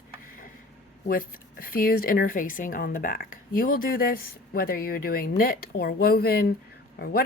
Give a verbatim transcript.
with fused interfacing on the back. You will do this whether you're doing knit or woven or whatever